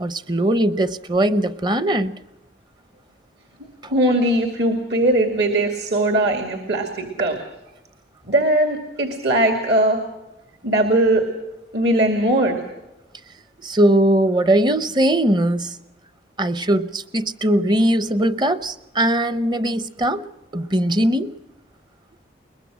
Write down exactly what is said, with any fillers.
or slowly destroying the planet? Only if you pair it with a soda in a plastic cup. Then it's like a double villain mode. So, what are you saying is I should switch to reusable cups and maybe stop binging?